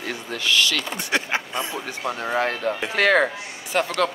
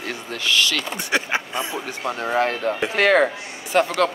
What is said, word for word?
is the shit. I put this on the rider. Clear. So I forgot